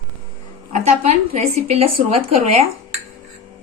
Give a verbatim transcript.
आता आपण रेसिपीला सुरुवात करूया.